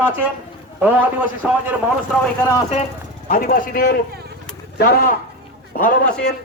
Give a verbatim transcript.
আছেন ও আদিবাসী সমাজের মানুষরাও এখানে আসেন, আদিবাসীদের যারা ভালোবাসেন